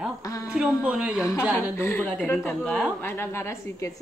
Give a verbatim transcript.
아. 트롬본을 연주하는 농부가 되는 건가요? 말할 수 있겠어요.